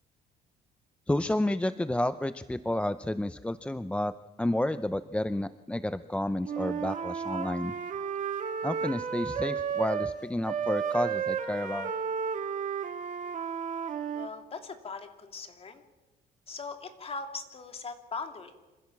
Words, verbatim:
Social media could help reach people outside my school too, but I'm worried about getting ne- negative comments or backlash online. How can I stay safe while speaking up for causes I care about? Well, that's a valid concern. So it helps to set boundaries.